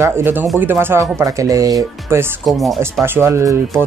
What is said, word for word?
Y lo tengo un poquito más abajo para que le, pues, como espacio al podcast.